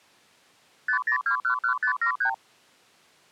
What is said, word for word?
(no speech)